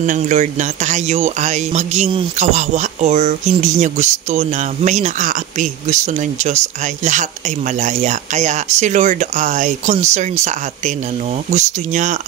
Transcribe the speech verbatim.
ng Lord na tayo ay maging kawawa or hindi niya gusto na may naaapi. Gusto ng Diyos ay lahat ay malaya. Kaya si Lord ay concerned sa atin, ano? Gusto niya